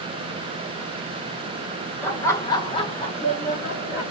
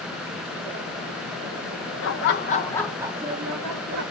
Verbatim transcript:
(no speech)